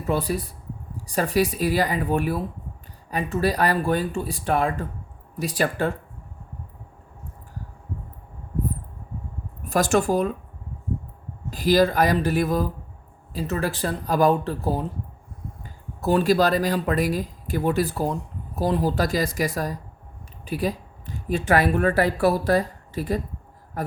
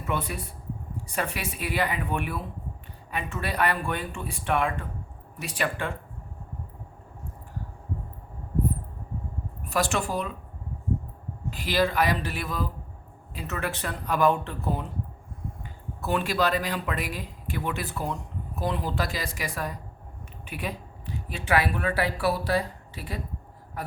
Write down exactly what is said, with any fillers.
process, surface area and volume, and today I am going to start this chapter. First of all, here I am deliver introduction about cone. कौन के बारे में हम पढ़ेंगे कि what is कौन, कौन होता क्या है, कैसा है, ठीक है। ये ट्रायंगुलर टाइप का होता है, ठीक है।